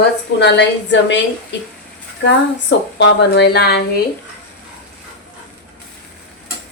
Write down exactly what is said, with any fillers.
बस कुणालाही जमेल इतका सोपा बनवायला आहे.